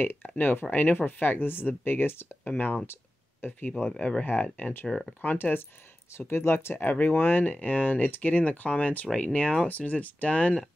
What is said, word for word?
No, for I know for a fact this is the biggest amount of people I've ever had enter a contest. So good luck to everyone, and it's getting the comments right now. As soon as it's done,